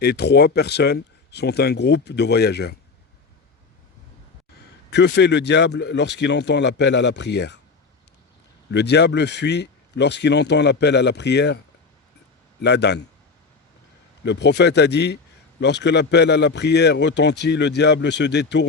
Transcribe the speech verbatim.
et trois personnes sont un groupe de voyageurs. Que fait le diable lorsqu'il entend l'appel à la prière? Le diable fuit lorsqu'il entend l'appel à la prière, l'adhan. Le prophète a dit, lorsque l'appel à la prière retentit, le diable se détourne